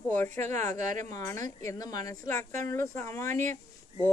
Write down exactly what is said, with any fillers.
പോഷകാഹാരമാണ് എന്ന് മനസ്സിലാക്കാനുള്ള സാമാന്യ